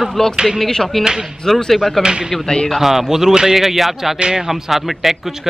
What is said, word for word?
Vlogs देखने के शौकीन है तो जरूर से एक बार कमेंट करके बताइएगा। हाँ वो जरूर बताइएगा कि आप चाहते हैं हम साथ में टैग कुछ